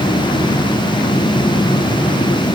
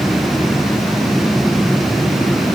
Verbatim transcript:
(no speech)